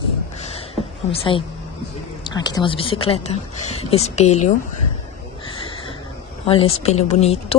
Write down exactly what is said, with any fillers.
Vamos sair. Aqui tem umas bicicletas. Espelho. Olha, espelho bonito.